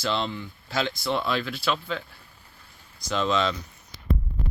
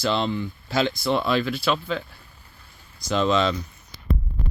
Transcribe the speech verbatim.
some pellets over the top of it. So um,